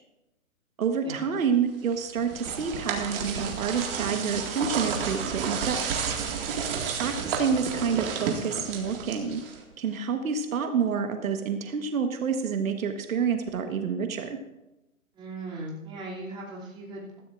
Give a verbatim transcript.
Over time, you'll start to see patterns that artists guide your attention or creativity best. Practicing this kind of focused looking can help you spot more of those intentional choices and make your experience with art even richer. Mm, yeah, you have a few good